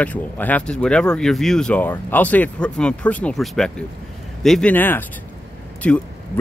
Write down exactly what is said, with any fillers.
I have to, whatever your views are, I'll say it from a personal perspective. They've been asked to